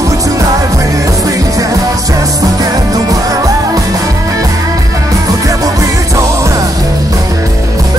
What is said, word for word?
Put your life with me, yeah, just forget the world. Forget what we told her.